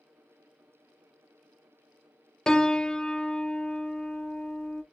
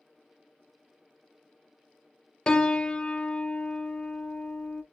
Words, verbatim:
(no speech)